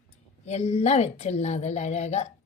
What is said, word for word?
எல்லாம் வச்சிடலாம் அதில் அழகாக.